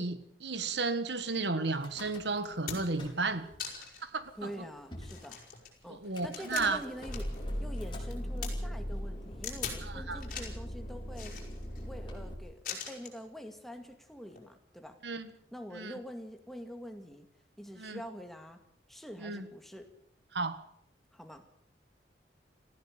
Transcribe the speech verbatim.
一一升就是那种两升装可乐的一半。对呀、啊，是的。哦，那这个问题呢，又又衍生出了下一个问题，因为我们吞进去的东西都会胃呃给被那个胃酸去处理嘛，对吧？嗯。那我又问一、嗯、问一个问题，你只需要回答是还是不是？嗯、好，好吗？